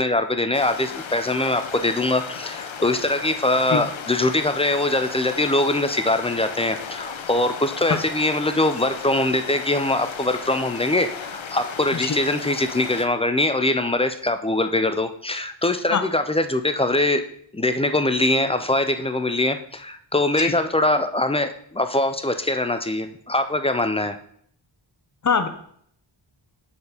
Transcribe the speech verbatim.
हज़ार रुपए देने हैं, आधे पैसे में मैं आपको दे दूँगा। तो इस तरह की फ हुँ। जो झूठी खबरें हैं वो ज़्यादा चल जाती है, लोग इनका शिकार बन जाते हैं। और कुछ तो हाँ। ऐसे भी हैं मतलब जो वर्क फ्रॉम होम देते हैं कि हम आपको वर्क फ्रॉम होम देंगे, आपको जी। रजिस्ट्रेशन फीस इतनी क जमा करनी है और ये नंबर है इस पे आप गूगल पे कर दो। तो इस तरह की हाँ। काफ़ी सारी झूठे खबरें देखने को मिल रही हैं, अफ़वाहें देखने को मिल रही हैं। तो मेरे जी। हिसाब से थोड़ा हमें अफ़वाहों से बच के रहना चाहिए। आपका क्या मानना है? हाँ।